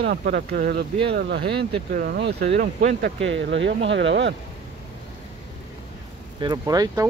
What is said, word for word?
Para que se los viera la gente, pero no se dieron cuenta que los íbamos a grabar. Pero por ahí está